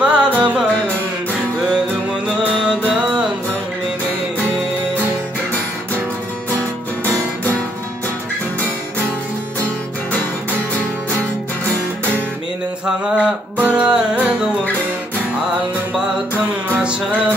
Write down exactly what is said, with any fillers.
바라봐는 외로운 어떤 성민이 미능 상하 버라도 알는 바탕 아차